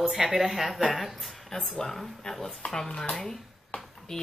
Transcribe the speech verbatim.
I was happy to have that as well. That was from my